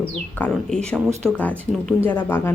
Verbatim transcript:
কারণ এই সমস্ত গাছ নতুন যারা বাগান